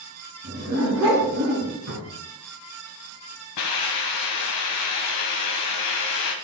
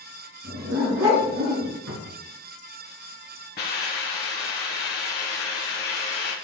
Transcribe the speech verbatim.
(no speech)